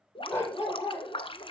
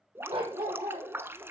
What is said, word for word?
(no speech)